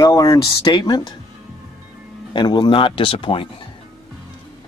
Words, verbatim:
well-earned statement and will not disappoint.